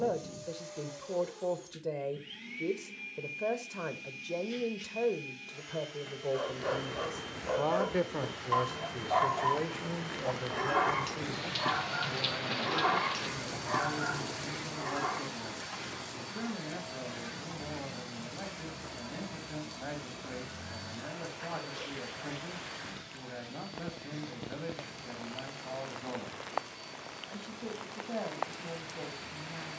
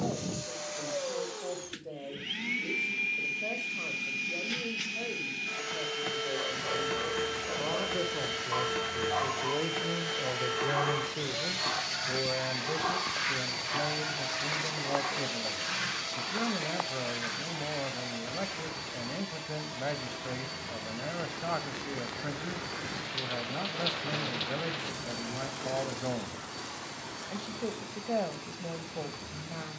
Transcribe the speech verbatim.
first that has been poured forth today is, for the first time, a genuine tone to the purple of the book in Numbers. Far different was the situation of the growing season, where Moses was guiding the kingdom of Israel. The king of Israel was no more the elected and impotent magistrate of an aristocracy of princes who had not left him a village that he might call his own. And she thought of the girl that was named Hope, and ran